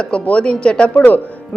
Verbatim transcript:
బోధించేటప్పుడు